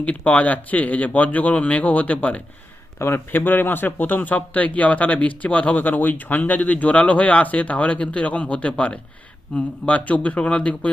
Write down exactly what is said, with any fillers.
ইঙ্গিত পাওয়া যাচ্ছে এই যে বজ্রগর্ভ মেঘও হতে পারে। তার মানে ফেব্রুয়ারি মাসের প্রথম সপ্তাহে কি আবার তাহলে বৃষ্টিপাত হবে, কারণ ওই ঝঞ্ঝা যদি জোরালো হয়ে আসে তাহলে কিন্তু এরকম হতে পারে, বা চব্বিশ পরগনার দিকে